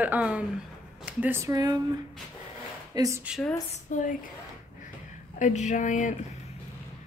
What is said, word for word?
But, um, this room is just like a giant